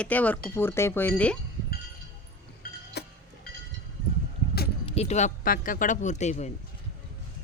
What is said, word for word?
అయితే వర్క్ పూర్తయిపోయింది. ఇటు పక్క కూడా పూర్తయిపోయింది.